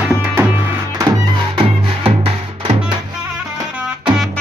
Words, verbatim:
(no speech)